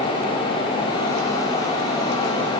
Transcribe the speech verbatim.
(no speech)